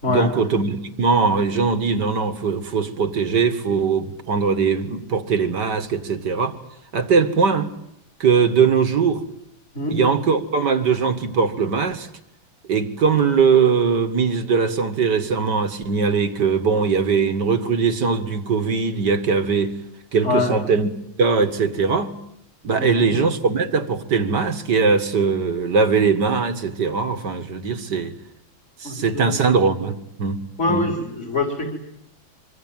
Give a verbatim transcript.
Ouais. Donc, automatiquement, les gens ont dit non, non, faut, faut se protéger, faut prendre des, porter les masques, et cetera. À tel point que de nos jours, il y a Hmm. encore pas mal de gens qui portent le masque. Et comme le ministre de la Santé récemment a signalé que bon, il y avait une recrudescence du Covid, il y a qu'il y avait quelques Ouais. centaines de cas, et cetera. Bah, et les gens se remettent à porter le masque et à se laver les mains, et cetera. Enfin, je veux dire, c'est c'est un syndrome, hein. Hum, Ouais, ouais, hum. je, je vois le truc.